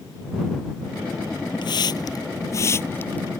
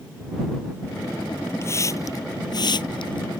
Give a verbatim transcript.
(no speech)